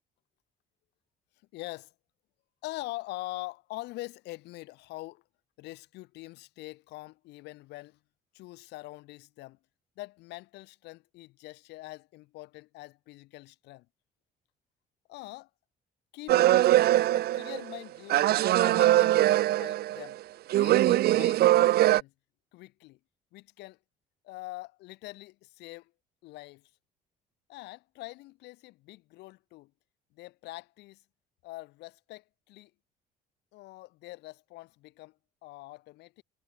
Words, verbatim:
Yes, I uh, always admit how rescue teams stay calm even when choose surrounds them. That mental strength is just as important as physical strength. Uh, Keeping a clear mind during emergencies help them make decisions quickly, which can uh, literally save lives. And training plays a big role too. They practice uh, respectfully, uh, their response become uh, automatic.